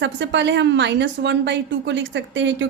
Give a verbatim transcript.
सबसे पहले हम माइनस वन बाई टू को लिख सकते हैं, क्योंकि